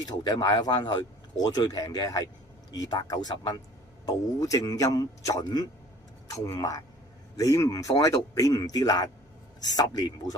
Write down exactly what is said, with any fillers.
啲徒弟買咗翻去，我最平嘅係二百九十蚊，保證音準，同埋你唔放喺度，你唔跌爛，十年冇錯。